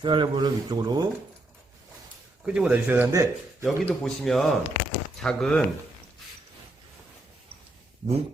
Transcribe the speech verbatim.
스알레볼을 위쪽으로 끄집어 내주셔야 되는데, 여기도 보시면 작은 무,